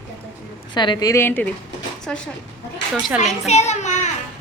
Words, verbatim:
సరే ఇదేంటిది? Social social ఎంత?